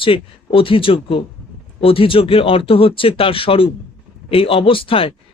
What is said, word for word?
হচ্ছে অধিযোগ্য। অধিযোগ্যের অর্থ হচ্ছে তার স্বরূপ। এই অবস্থায়